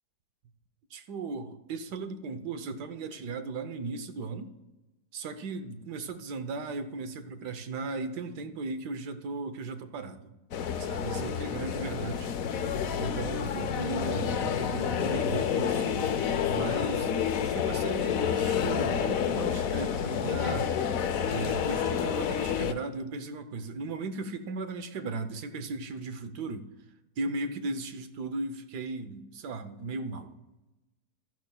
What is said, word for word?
Tipo, esse falou do concurso, eu tava engatilhado lá no início do ano, só que começou a desandar, eu comecei a procrastinar, e tem um tempo aí que eu já tô, que eu já tô parado, sabe? Essa que é a grande verdade. Mas eu gostaria de compartilhar uma parte da, de como eu fiquei completamente quebrado, eu percebi uma coisa. No momento que eu fiquei completamente quebrado e sem perspectiva de futuro, eu meio que desisti de tudo e fiquei, sei lá, meio mal.